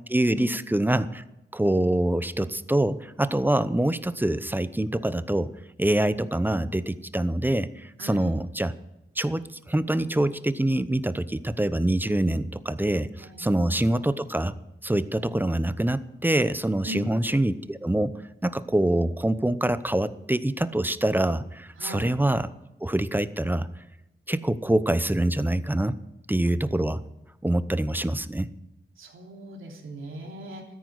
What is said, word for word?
ていうリスクが、こう一つと、あとはもう一つ最近とかだと エーアイ とかが出てきたので、その、じゃあ、長期本当に長期的に見た時、例えばにじゅうねんとかで、その仕事とか、そういったところがなくなって、その資本主義っていうのも、なんかこう根本から変わっていたとしたら、それはこう振り返ったら、結構後悔するんじゃないかなっていうところは思ったりもしますね。そうですね。